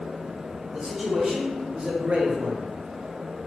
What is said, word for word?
The situation was a grave one.